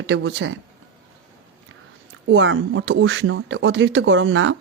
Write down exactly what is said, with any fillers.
বোঝায়। ওয়ার্ম অর্থ উষ্ণ, এটা অতিরিক্ত গরম না,